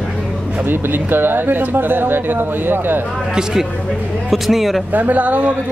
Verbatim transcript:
अभी बिलिंग कर रहा है, क्या चक्कर है, बैठ के तो वही है क्या है? किसकी? कुछ नहीं हो रहा है, मैं मिला रहा हूँ अभी।